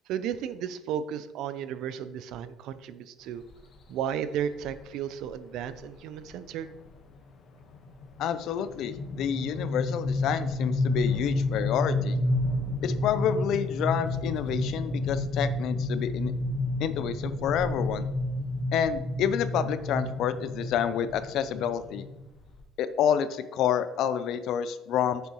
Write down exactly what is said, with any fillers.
So do you think this focus on universal design contributes to why their tech feels so advanced and human-centered? Absolutely. The universal design seems to be a huge priority. It probably drives innovation because tech needs to be in- intuitive for everyone. And even the public transport is designed with accessibility. It, all its core elevators, ramps,